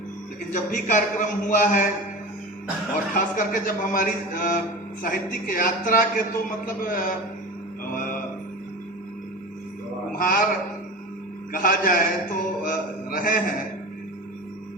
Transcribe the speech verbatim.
लेकिन जब भी कार्यक्रम हुआ है और खास करके जब हमारी साहित्यिक यात्रा के तो मतलब कुम्हार कहा जाए तो रहे हैं,